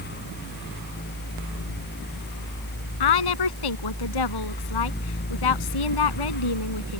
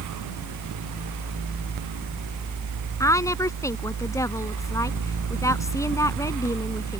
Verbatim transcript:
I never think what the devil looks like without seeing that red demon with